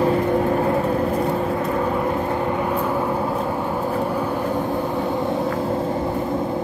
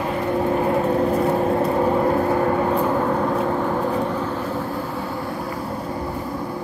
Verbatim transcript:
(no speech)